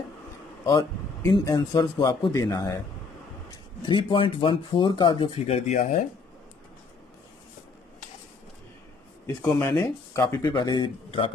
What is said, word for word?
और इन आंसर्स को आपको देना है। थ्री पॉइंट वन फोर का जो फिगर दिया है इसको मैंने कॉपी पे पहले ड्रा